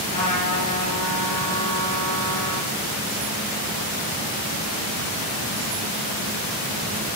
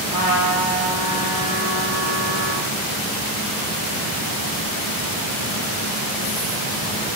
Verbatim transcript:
(no speech)